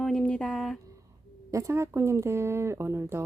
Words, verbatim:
원입니다. 야창학구님들 오늘도